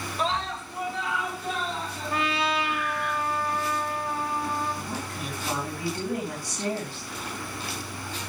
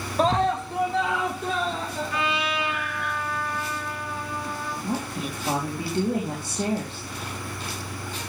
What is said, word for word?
What could her father be doing upstairs?